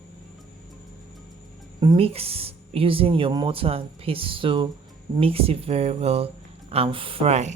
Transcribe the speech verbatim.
Mix using your mortar and pestle, mix it very well and fry.